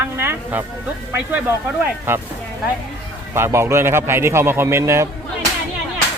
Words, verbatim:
ฟังนะครับลุกไปช่วยบอกเขาด้วยครับฝากบอกด้วยนะครับใครที่เข้ามาคอมเมนต์นะครับ